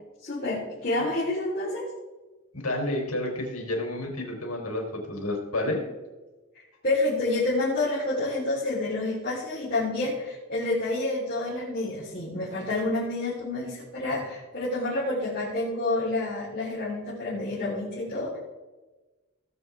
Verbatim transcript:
Súper. ¿Quedamos en eso entonces? Dale, claro que sí, ya en un momentito te mando las fotos, ¿vas- ¿vale? Perfecto, yo te mando las fotos entonces de los espacios y también el detalle de todas las medidas. Si me faltan algunas medidas, tú me avisas para, para tomarla porque acá tengo la- las herramientas para medir la wincha y todo.